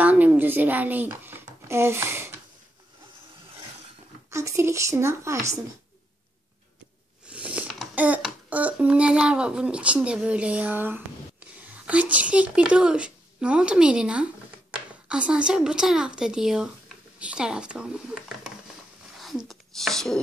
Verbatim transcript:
Dümdüz ilerleyin. Öf. Aksilik işte, ne yaparsın? Ee, e, neler var bunun içinde böyle ya? Ay Çilek bir dur. Ne oldu Melina? Asansör bu tarafta diyor. Şu tarafta olmalı. Hadi şöyle.